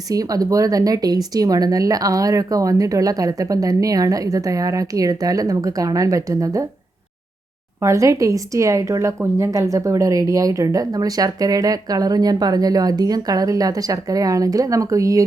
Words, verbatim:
ഈസിയും അതുപോലെ തന്നെ ടേസ്റ്റിയുമാണ്. നല്ല ആരൊക്കെ വന്നിട്ടുള്ള കലത്തപ്പം തന്നെയാണ് ഇത് തയ്യാറാക്കി എടുത്താൽ നമുക്ക് കാണാൻ പറ്റുന്നത്. വളരെ ടേസ്റ്റി ആയിട്ടുള്ള കുഞ്ഞൻ കലത്തപ്പം ഇവിടെ റെഡി ആയിട്ടുണ്ട്. നമ്മൾ ശർക്കരയുടെ കളറ് ഞാൻ പറഞ്ഞല്ലോ, അധികം കളറില്ലാത്ത ശർക്കരയാണെങ്കിൽ നമുക്ക് ഈ